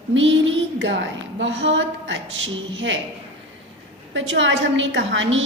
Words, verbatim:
मेरी गाय बहुत अच्छी है। बच्चों, आज हमने कहानी